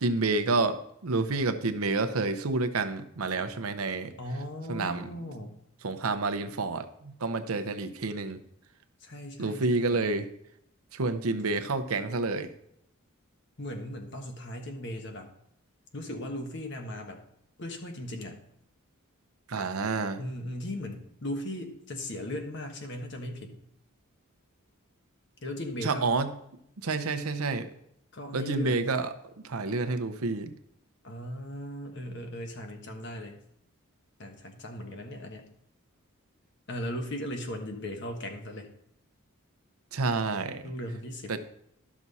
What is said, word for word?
จินเบย์ก็ลูฟี่กับจินเบย์ก็เคยสู้ด้วยกันมาแล้วใช่ไหมในอ๋อสนามสงครามมารีนฟอร์ดต้องมาเจอกันอีกทีหนึ่งใช่ใช่ลูฟี่ก็เลยชวนจินเบย์เข้าแก๊งซะเลยเหมือนเหมือนตอนสุดท้ายเจนเบย์จะแบบรู้สึกว่าลูฟี่เนี่ยมาแบบเพื่อช่วยจริงๆอ่ะอ่าอืมอืมที่เหมือนลูฟี่จะเสียเลือดมากใช่ไหมถ้าจะไม่ผิดแล้วจินเบย์ก็ชาออสใช่ใช่ใช่ใช่ก็แล้วจินให้เลือดเบย์ก็ถ่ายเลือดให้ลูฟี่อ่าเออเออเออฉากนี้จำได้เลยแต่ฉากจำเหมือนกันนั้นเนี่ยอันเนี้ยเออแล้วลูฟี่ก็เลยชวนจินเบย์เข้าแก๊งซะเลยใช่ต้องเรือคนที่สิบแต่